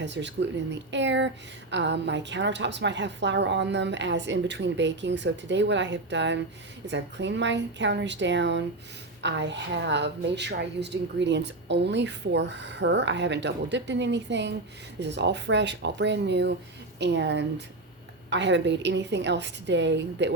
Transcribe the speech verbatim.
because there's gluten in the air. Um, my countertops might have flour on them as in between baking. So today what I have done is I've cleaned my counters down. I have made sure I used ingredients only for her. I haven't double dipped in anything. This is all fresh, all brand new, and I haven't made anything else today that